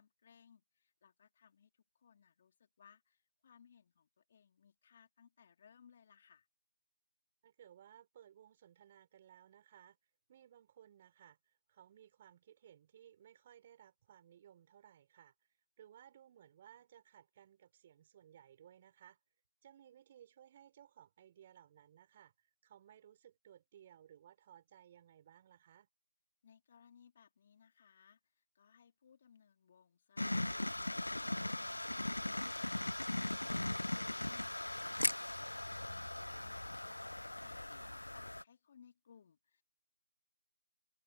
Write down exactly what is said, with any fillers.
ความเกรงแล้วก็ทำให้ทุกคนน่ะรู้สึกว่าความเห็นของตัวเองมีค่าตั้งแต่เริ่มเลยล่ะค่ะ ถ้าเกิดว่าเปิดวงสนทนากันแล้วนะคะมีบางคนนะคะเขามีความคิดเห็นที่ไม่ค่อยได้รับความนิยมเท่าไหร่ค่ะหรือว่าดูเหมือนว่าจะขัดกันกับเสียงส่วนใหญ่ด้วยนะคะจะมีวิธีช่วยให้เจ้าของไอเดียเหล่านั้นนะคะเขาไม่รู้สึกโดดเดี่ยวหรือว่าท้อใจยังไงบ้างล่ะคะในกรณีแบบนี้นะคะก็ให้ผู้ดำเนินวงสรุปจุดเด่นหรือว่าข้อดีของแต่ละบุคคลให้มันชัดมากหรือว่าน้อยแล้วเปิดโอกาสให้คนในกลุ่ม